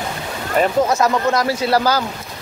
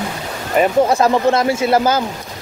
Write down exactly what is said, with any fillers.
Ayan po, kasama po namin sila ma'am.